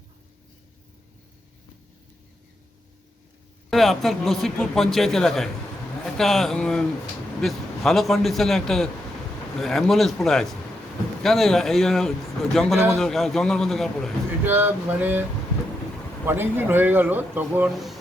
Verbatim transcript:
আপনার নসিবপুর পঞ্চায়েত এলাকায় একটা বেশ ভালো কন্ডিশনে একটা অ্যাম্বুলেন্স পড়ে আছে, কেন এই জঙ্গলের মধ্যে জঙ্গলের মধ্যে কেন পড়ে আছে? এটা মানে অনেক দিন হয়ে গেল, তখন